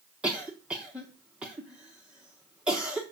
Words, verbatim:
(no speech)